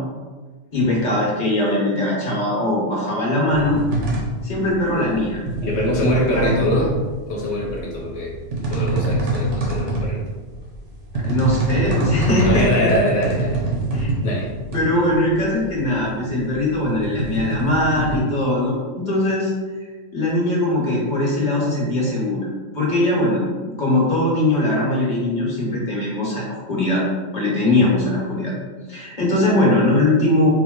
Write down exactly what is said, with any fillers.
Y pues cada vez que ella obviamente agachaba o bajaba la mano, siempre el perro la mira. Y aparte cómo se muere el perrito, ¿no? Cómo se muere el perrito, porque bueno, no sabes cómo se muere el perrito. No sé, no sé. Dale, dale, dale, dale. Dale. Pero bueno, el caso es que nada, pues el perrito, bueno, le lamía la mano y todo, ¿no? Entonces, la niña como que por ese lado se sentía segura. Porque ella, bueno, como todo niño, la gran mayoría de niños, siempre tememos a la oscuridad, o le teníamos a la oscuridad. Entonces, bueno, ¿no? El último